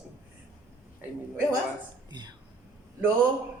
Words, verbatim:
Ay, mi nueva. Do,